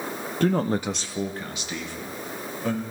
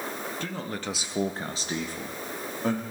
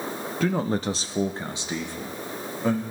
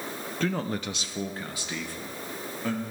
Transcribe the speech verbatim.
Do not let us forecast evil.